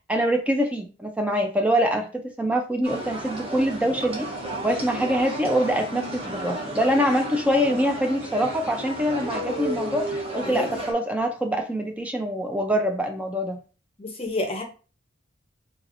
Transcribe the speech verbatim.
انا مركزه فيه، انا سامعاه، فاللي هو لا، انا حطيت السماعه في ودني، قلت هسيب كل الدوشه دي واسمع حاجه هاديه وابدا اتنفس بالراحه. ده اللي انا عملته شويه يوميها، فادني بصراحه. فعشان كده لما عجبني الموضوع قلت لا طب خلاص انا هدخل بقى في المديتيشن و- واجرب بقى الموضوع ده. بصي هي